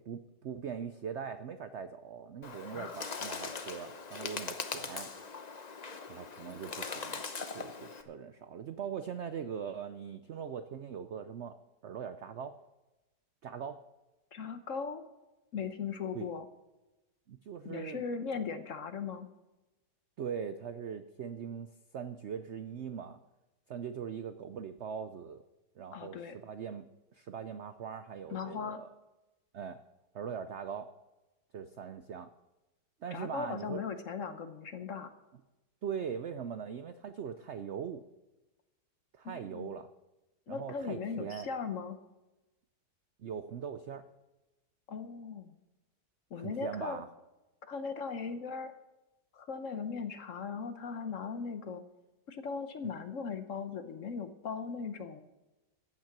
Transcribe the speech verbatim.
不不便于携带，它没法带走，那你得用点搞那个车，然后有那个钱，那可能就不行，就车人少了。就包括现在这个，你听说过天津有个什么耳朵眼炸糕？炸糕？炸糕没听说过，就是也是面点炸着吗？对，它是天津三绝之一嘛，三绝就是一个狗不理包子，然后十八件十八件麻花，还有这个，哎。耳朵眼炸糕，这是三人香，但是吧，好像没有前两个名声大。对，为什么呢？因为它就是太油，太油了，然后太甜。那它里面有馅儿吗？有红豆馅儿。哦，我那天看看那大爷一边喝那个面茶，然后他还拿了那个不知道是馒头还是包子，里面有包那种